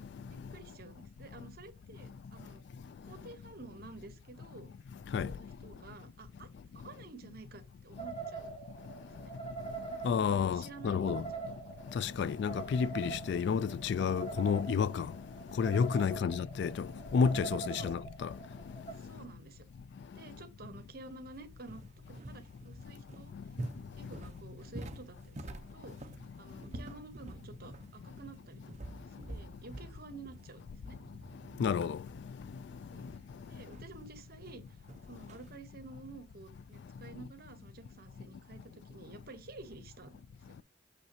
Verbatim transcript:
びっくりしちゃうんですね。あのそれってあの肯定反応なんですけど、はい、人がああ合わないんじゃないかって思っちゃう。ああ、なるほど。確かになんかピリピリして今までと違うこの違和感、これは良くない感じだってちょっと思っちゃいそうですね、知らなかったら。そうなんですよ。で、ちょっとあの毛穴がね、あの特に肌薄い人、皮膚がこう薄い人だったりすると、あの毛穴の部分がちょっと赤くなったりとかして余計不安になっちゃうんですね。なるほど。で、私も実際そのアルカリ性のものをこう、ね、使いながらその弱酸性に変えた時にやっぱりヒリヒリしたんですよ。